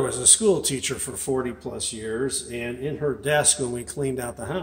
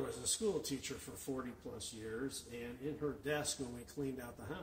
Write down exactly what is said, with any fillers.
I was a school teacher for forty plus years, and in her desk when we cleaned out the house,